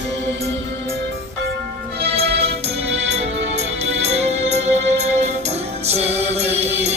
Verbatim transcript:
(no speech)